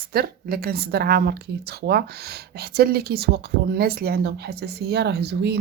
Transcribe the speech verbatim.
الصدر الا كان صدر عامر كيتخوى، حتى اللي كيتوقفوا الناس اللي عندهم حساسيه راه زوين